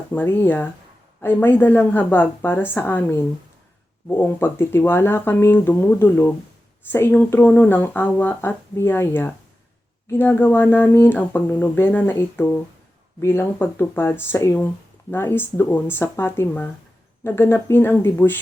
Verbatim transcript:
at Maria ay may dalang habag para sa amin. Buong pagtitiwala kaming dumudulog sa iyong trono ng awa at biyaya. Ginagawa namin ang pagnunobena na ito bilang pagtupad sa iyong nais doon sa Fatima na ganapin ang debosyon